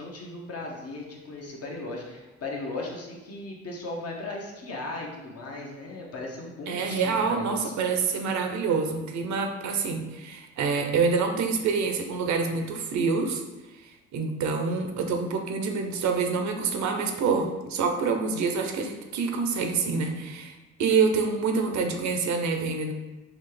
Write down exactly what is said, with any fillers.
não tive o prazer de conhecer Bariloche. Bariloche eu sei que o pessoal vai pra esquiar e tudo mais, né? Parece um bom É destino real, pra nossa, isso. parece ser maravilhoso. Um clima, assim, é, eu ainda não tenho experiência com lugares muito frios, então eu tô com um pouquinho de medo de talvez não me acostumar, mas, pô, só por alguns dias eu acho que a gente que consegue sim, né? E eu tenho muita vontade de conhecer a neve ainda.